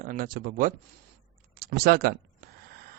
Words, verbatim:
Anda coba buat. Misalkan